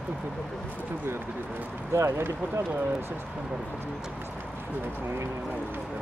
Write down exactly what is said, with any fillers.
Да, я депутат сельского комбата.